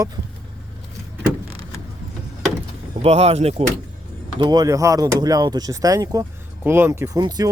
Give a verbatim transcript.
В багажнику доволі гарно доглянуто, чистенько. Колонки функціонують.